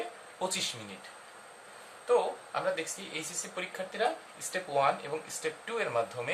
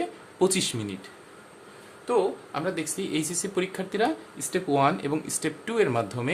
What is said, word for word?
পঁচিশ মিনিট। তো আমরা দেখছি এইচএসসি পরীক্ষার্থীরা স্টেপ ওয়ান এবং স্টেপ টু এর মাধ্যমে